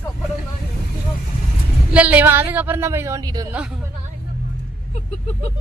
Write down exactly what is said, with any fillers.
இல்ல இல்ல இவன் அதுக்கப்புறம் தான் போய் தோண்டிட்டு இருந்தான்.